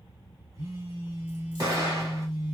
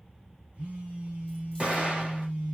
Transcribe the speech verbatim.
(no speech)